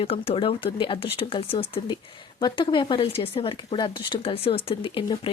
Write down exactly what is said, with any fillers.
యోగం తోడవుతుంది, అదృష్టం కలిసి వస్తుంది. వర్తక వ్యాపారాలు చేసే వారికి కూడా అదృష్టం కలిసి వస్తుంది. ఎన్నో